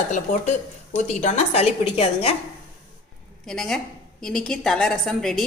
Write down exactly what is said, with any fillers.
அதில் போட்டு ஊற்றிக்கிட்டோன்னா சளி பிடிக்காதுங்க. என்னங்க, இன்றைக்கி தலை ரசம் ரெடி.